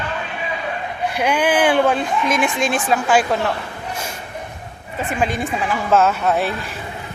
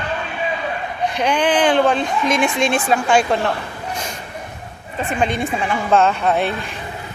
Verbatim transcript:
Eh, linis-linis lang tayo kuno. Kasi malinis naman ang bahay.